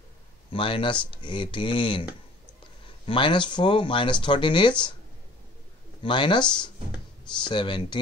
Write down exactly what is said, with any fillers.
minus eighteen. Minus four minus thirteen is minus seventeen.